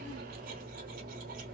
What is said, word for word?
(no speech)